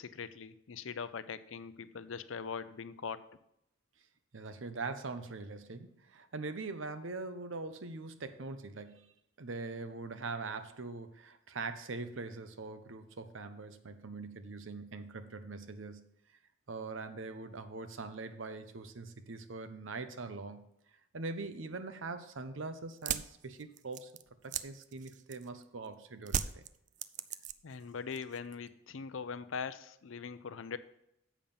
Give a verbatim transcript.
secretly instead of attacking people just to avoid being caught. Yes, actually, that sounds realistic. And maybe Vampire would also use technology, like they would have apps to track safe places or groups of vampires might communicate using encrypted messages, or and they would avoid sunlight by choosing cities where nights are long, and maybe even have sunglasses and special clothes to protect their skin if they must go outside during the day. And buddy, when we think of vampires living for one hundred